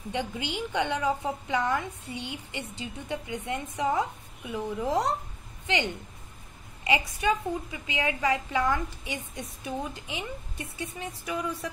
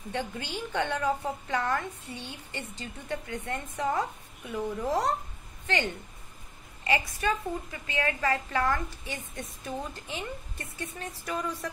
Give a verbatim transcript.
The green color of a plant's leaf is due to the presence of chlorophyll. Extra food prepared by plant is stored in, किस किस में store हो सकता है?